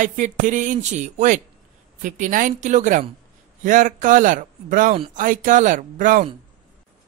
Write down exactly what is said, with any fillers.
five feet three inches, weight fifty-nine kilograms, hair color brown, eye color brown.